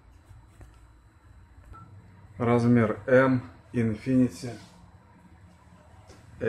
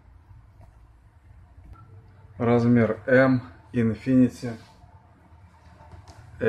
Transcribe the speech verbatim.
Размер эм, Infinity.